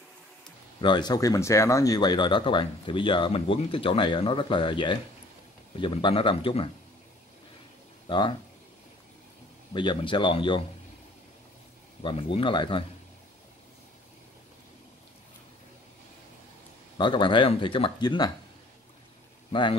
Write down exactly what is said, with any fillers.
Rồi sau khi mình xe nó như vậy rồi đó các bạn, thì bây giờ mình quấn cái chỗ này nó rất là dễ. Bây giờ mình banh nó ra một chút nè. Đó. Bây giờ mình sẽ lòn vô và mình quấn nó lại thôi. Đó các bạn thấy không, thì cái mặt dính nè, nó ăn